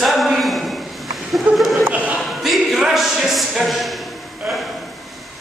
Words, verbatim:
Самі. Ти краще скажи.